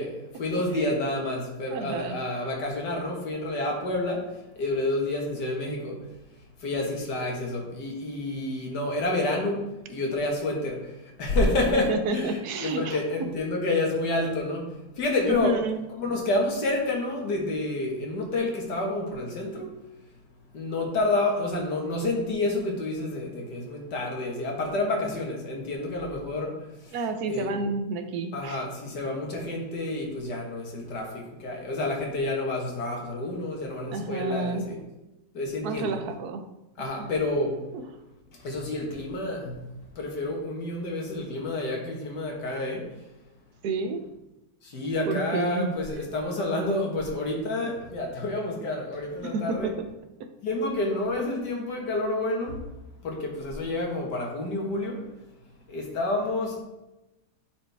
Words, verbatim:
Fui dos días nada más pero, a, a vacacionar, ¿no? Fui en realidad a Puebla y duré dos días en Ciudad de México. Fui a Six Flags, eso. Y, y no, era verano y yo traía suéter. Porque entiendo que allá es muy alto, ¿no? Fíjate, pero como nos quedamos cerca, ¿no? De, de, en un hotel que estaba como por el centro, no tardaba, o sea, no, no sentí eso que tú dices de, de que es muy tarde. ¿Sí? Aparte eran vacaciones, entiendo que a lo mejor... Ah, sí, eh, se van de aquí. Ajá, sí, se va mucha gente y pues ya no es el tráfico que hay. O sea, la gente ya no va a sus trabajos algunos, ya no van a la escuela, así. Entonces, más relajado. Ajá, pero eso sí, el clima, prefiero un millón de veces el clima de allá que el clima de acá, ¿eh? Sí. Sí, acá pues estamos hablando, pues ahorita, ya te voy a buscar, ahorita en la tarde, tiempo que no es el tiempo de calor bueno, porque pues eso llega como para junio, julio, estábamos